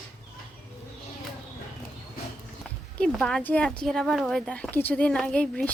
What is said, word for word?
কি বাজে আজকের আবার ওয়েদার, কিছুদিন আগেই বৃষ্টি।